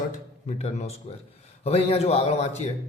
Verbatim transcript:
મીટરનો સ્ક્વેર. હવે અહીંયા જો આગળ વાંચીએ